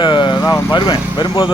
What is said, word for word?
நான் வருவேன் வரும்போது